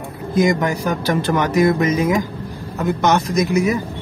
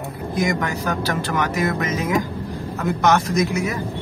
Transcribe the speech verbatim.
ये भाई साहब चमचमाती हुई बिल्डिंग है, अभी पास से देख लीजिए।